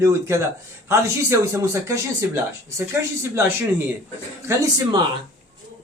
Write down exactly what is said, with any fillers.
فلويد كذا. هذا شو يسوي؟ يسموه سكشن سبلاش. السكشن سبلاش شنو هي؟ خلي السماعه